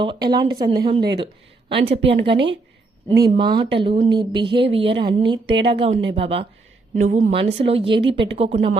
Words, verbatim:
ఎలాంటి సందేహం లేదు అని చెప్పి అనగానే, నీ మాటలు నీ బిహేవియర్ అన్నీ తేడాగా ఉన్నాయి బాబా, నువ్వు మనసులో ఏది పెట్టుకోకుండా